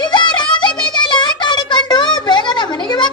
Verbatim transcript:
ಇದೇ ರಾಜ ಬೀದಿಯಲ್ಲಿ ಆಟ ಆಡಿಕೊಂಡು ಬೇಗನೆ ಮನೆಗೆ